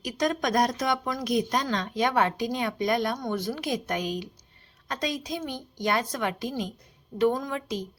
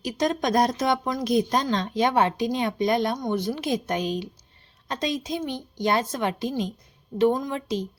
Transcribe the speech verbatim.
इतर पदार्थ आपण घेताना या वाटीने आपल्याला मोजून घेता येईल. आता इथे मी याच वाटीने दोन वाटी